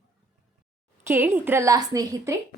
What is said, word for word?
ಕೇಳಿದ್ರಲ್ಲ ಸ್ನೇಹಿತರೆ,